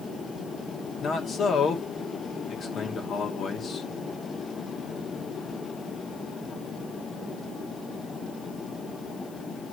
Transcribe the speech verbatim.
Not so, exclaimed a hollow voice.